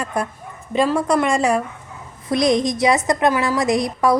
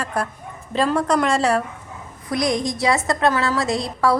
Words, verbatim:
नका. ब्रह्मकमळाला फुले ही जास्त प्रमाणामध्ये ही पाऊस